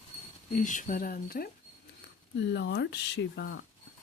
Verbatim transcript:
ಈಶ್ವರ ಅಂದರೆ ಲಾರ್ಡ್ ಶಿವ.